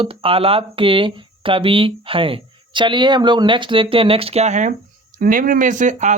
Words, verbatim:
आलाप के कवि हैं। चलिए हम लोग नेक्स्ट देखते हैं। नेक्स्ट क्या है, निम्न में से